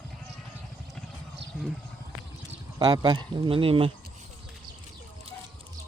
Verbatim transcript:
ไปไปมานี่มา